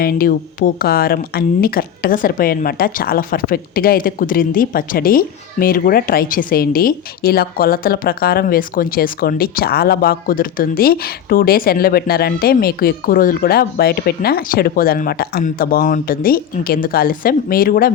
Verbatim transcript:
And ఉప్పు కారం అన్నీ కరెక్ట్గా సరిపోయాయి అనమాట. చాలా పర్ఫెక్ట్గా అయితే కుదిరింది పచ్చడి. మీరు కూడా ట్రై చేసేయండి. ఇలా కొలతల ప్రకారం వేసుకొని చేసుకోండి, చాలా బాగా కుదురుతుంది. టూ డేస్ ఎండలో పెట్టినారంటే మీకు ఎక్కువ రోజులు కూడా బయట పెట్టినా చెడిపోదు అనమాట, అంత బాగుంటుంది. ఇంకెందుకు ఆలస్యం, మీరు కూడా